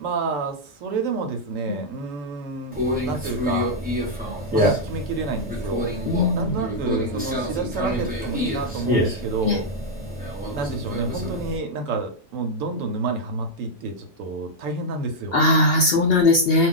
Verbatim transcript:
まあそれでもですね、うーん、なんていうか、決めきれないんですよ。なんとなくそのしだしらけてもいいなと思うんですけど、なんでしょうね、本当になんかもうどんどん沼にはまっていってちょっと大変なんですよ。ああ、そうなんですね。